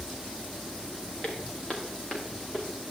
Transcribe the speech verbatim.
(no speech)